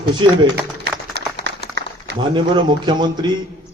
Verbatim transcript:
ଖୁସି ହେବେ ମାନ୍ୟବର ମୁଖ୍ୟମନ୍ତ୍ରୀ